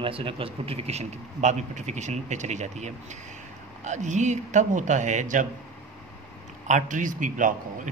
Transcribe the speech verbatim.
वैसे पुट्रिफिकेशन की बाद में पुट्रिफिकेशन पे चली जाती है। ये तब होता है जब आर्टरीज भी ब्लॉक हो।